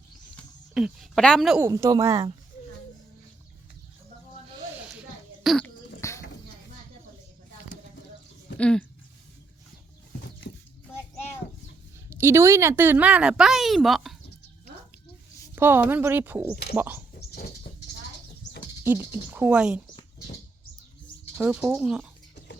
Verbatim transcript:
ประดามแล้วอุ่มตัวมาอืมอีดุยน่ะตื่นมาแล้วไปบ่พ่อมันบริผูกบ่อีควายเฮ้ยผูกเนาะ